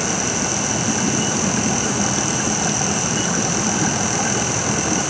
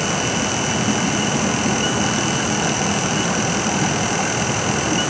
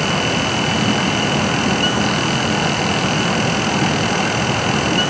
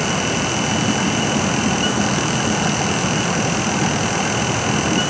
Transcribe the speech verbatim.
(no speech)